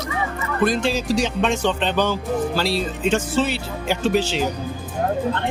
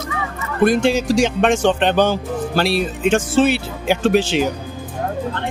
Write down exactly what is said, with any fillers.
Pudding থেকে একটু একবারে সফট এবং মানে এটা সুইট একটু বেশি।